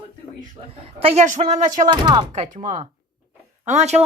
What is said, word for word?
Та я ж вона почала гавкати, ма. Вона почала